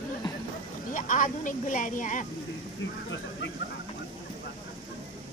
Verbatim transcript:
ये आधुनिक गिलहरियां हैं।